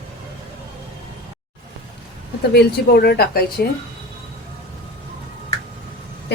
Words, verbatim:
आता वेलची पावडर टाकायची आहे.